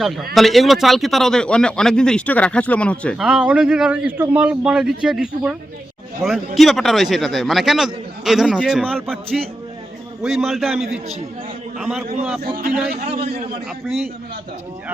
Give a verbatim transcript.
তাহলে এগুলো চাল কি তারা ওদের অনেক দিন স্টকে রাখা ছিল মনে হচ্ছে? হ্যাঁ, অনেক দিন স্টক মাল মানে দিচ্ছে ডিস্ট্রিবিউটর। বলেন কি ব্যাপারটা রয়েছে এটাতে, মানে কেন এই ধরনের হচ্ছে? যে মাল পাচ্ছি ওই মালটা আমি দিচ্ছি, আমার কোনো আপত্তি নাই। আপনি